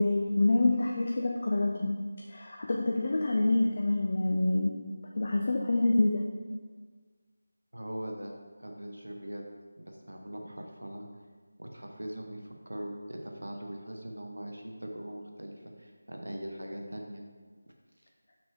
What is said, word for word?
إزاي ونعمل تحليل كده لقراراتنا. هتبقى تجربة تعليمية كمان يعني، هتبقى حاسة بحاجة لذيذة. هو ده افنجر بجد، الناس تعمل لهم حفلة وتحفزهم يفكروا يتفاعلوا ويحسوا ان هم عايشين تجربة مختلفة عن اي حاجة تانية.